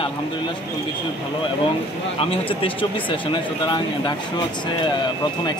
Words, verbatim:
আলহামদুলিল্লাহ সকল কিছু ভালো এবং আমি হচ্ছে তেইশ চব্বিশ সেশনে, সুতরাং ডাকসু হচ্ছে প্রথম